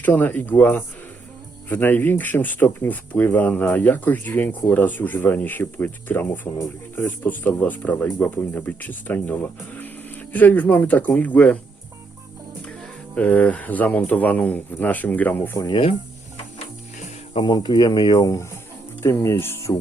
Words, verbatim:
Puszczona igła w największym stopniu wpływa na jakość dźwięku oraz używanie się płyt gramofonowych. To jest podstawowa sprawa. Igła powinna być czysta i nowa. Jeżeli już mamy taką igłę e, zamontowaną w naszym gramofonie, a montujemy ją w tym miejscu